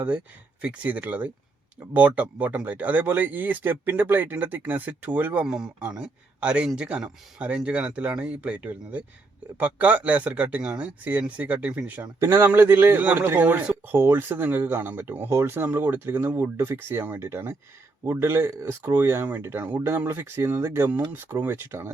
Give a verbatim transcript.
അത് ഫിക്സ് ചെയ്തിട്ടുള്ളത്, bottom bottom plate. അതേപോലെ ഈ സ്റ്റെപ്പിൻ്റെ പ്ലേറ്റിൻ്റെ തിക്നെസ് ട്വൽവ് എം എം ആണ്, അര ഇഞ്ച് കനം, അര ഇഞ്ച് കനത്തിലാണ് ഈ പ്ലേറ്റ് വരുന്നത്. പക്ക ലേസർ കട്ടിംഗ് ആണ്, C N C cutting finish ആണ്. പിന്നെ നമ്മൾ ഇതിൽ നമ്മൾ ഹോൾസ് ഹോൾസ് നിങ്ങൾക്ക് കാണാൻ പറ്റും. ഹോൾസ് നമ്മൾ കൊടുത്തിരിക്കുന്നത് വുഡ് ഫിക്സ് ചെയ്യാൻ വേണ്ടിയിട്ടാണ്, വുഡിൽ സ്ക്രൂ ചെയ്യാൻ വേണ്ടിയിട്ടാണ്. വുഡ് നമ്മൾ ഫിക്സ് ചെയ്യുന്നത് ഗമ്മും സ്ക്രൂവും വെച്ചിട്ടാണ്.